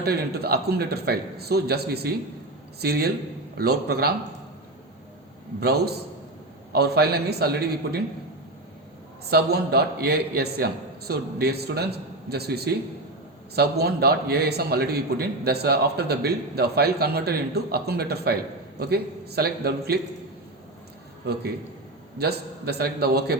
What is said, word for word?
into the accumulator file. So just we see serial, load program, browse. Our file name is already we put in sub one dot A S M. So dear students, just we see sub one dot A S M already we put in. That's uh, after the build, the file converted into accumulator file. Okay, select double click. Okay, just the select the OK